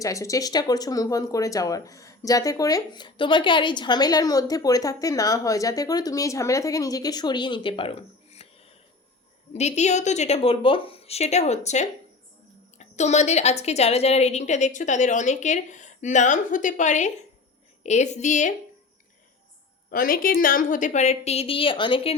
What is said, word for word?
চাইছো, চেষ্টা করছো মুভ অন করে যাওয়ার, যাতে করে তোমাকে আর এই ঝামেলার মধ্যে পড়ে থাকতে না হয়, যাতে করে তুমি এই ঝামেলা থেকে নিজেকে সরিয়ে নিতে পারো। দ্বিতীয়ত যেটা বলবো সেটা হচ্ছে তোমাদের আজকে যারা যারা রিডিংটা দেখছো তাদের অনেকের নাম হতে পারে এস দিয়ে, অনেকের নাম হতে পারে টি দিয়ে, অনেকের